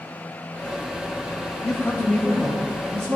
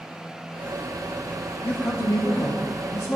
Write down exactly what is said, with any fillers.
You forgot to meet your